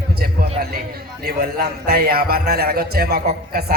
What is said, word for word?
చెప్పు తల్లి నీ వల్ల అంతా యాభరణాలు ఎలాగొచ్చాయి మాకు ఒక్కసారి